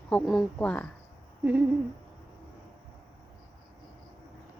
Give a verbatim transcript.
หกโมงกว่า